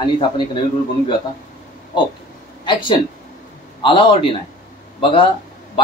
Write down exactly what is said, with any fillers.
आणि इथं आपण एक नवीन रूल बनवून घेऊ आता. Okay, action. Allow or deny. बघा